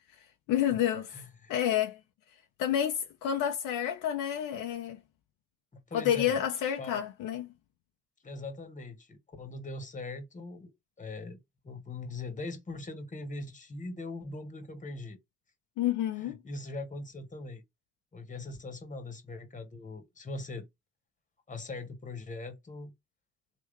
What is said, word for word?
Meu Deus. É. Também, s- quando acerta, né? é, Pois Poderia é, fa- acertar, né? exatamente. Quando deu certo, é, vamos dizer, dez por cento do que eu investi deu o dobro do que eu perdi. Uhum. Isso já aconteceu também. O que é sensacional nesse mercado. Se você acerta o projeto,